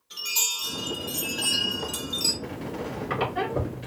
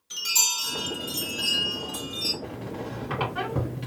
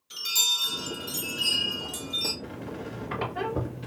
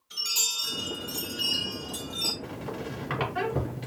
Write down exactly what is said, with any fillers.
(no speech)